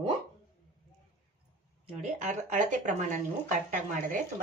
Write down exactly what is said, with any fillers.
ನೋಡಿ ಅಳತೆ ಪ್ರಮಾಣ ನೀವು ಕರೆಕ್ಟಾಗಿ ಮಾಡಿದ್ರೆ ತುಂಬ